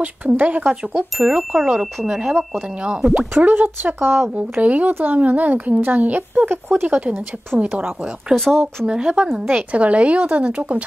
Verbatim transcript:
싶은데 해가지고 블루 컬러를 구매를 해봤거든요. 또 블루 셔츠가 뭐 레이어드 하면은 굉장히 예쁘게 코디가 되는 제품이더라고요. 그래서 구매를 해봤는데 제가 레이어드는 조금